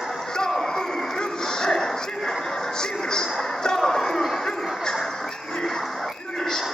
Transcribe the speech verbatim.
道不能实现，现实道不能实现。